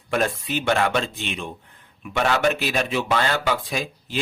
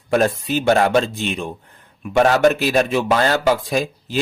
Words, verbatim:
Plus सी बराबर zero. बराबर के इधर जो बायां पक्ष है ये